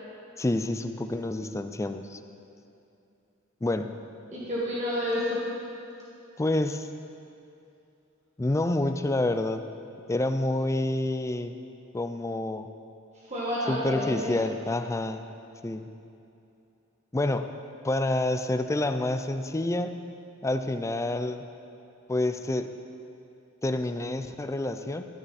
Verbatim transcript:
Sí, sí, supo que nos distanciamos. Bueno, pues no mucho, la verdad. Era muy como superficial. Ajá, sí. Bueno, para hacértela más sencilla, al final, pues te- terminé esta relación